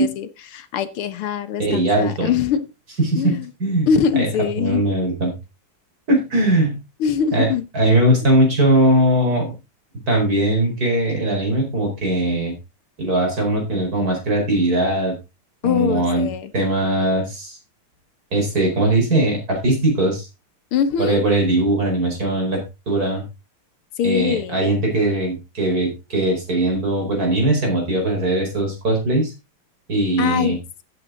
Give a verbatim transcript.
decir, hay que dejar descansar. Ey, alto. Sí. No, no, no. A, a mí me gusta mucho también que el anime como que lo hace a uno tener como más creatividad, Uh, como en sí. temas, este, ¿cómo se dice? Artísticos, por el, Ujú, por el dibujo, la animación, la escritura. Eh, hay sí. gente que, que, ve- que esté viendo pues, anime, se motiva para hacer estos cosplays Ay, y